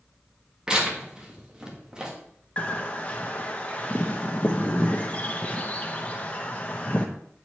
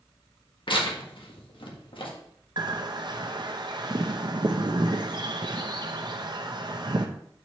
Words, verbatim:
(no speech)